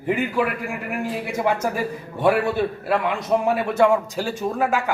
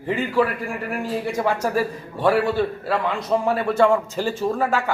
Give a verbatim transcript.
ভিড়ির করে টেনে টেনে নিয়ে গেছে বাচ্চাদের ঘরের মধ্যে। এরা মান সম্মানে বলছে আমার ছেলে চোর না ডাকাত।